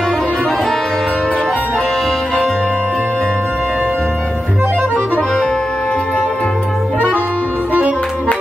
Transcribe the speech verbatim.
(no speech)